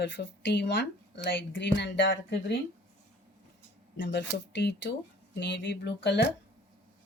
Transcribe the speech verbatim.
fifty-one, light green and dark green. Number fifty-two, navy blue color.